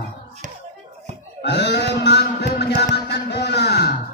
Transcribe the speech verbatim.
mampu menyelamatkan bola.